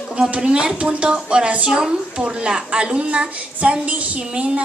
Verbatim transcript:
Como primer punto, oración por la alumna Sandy Jimena